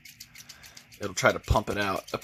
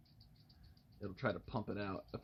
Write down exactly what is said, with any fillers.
it'll try to pump it out.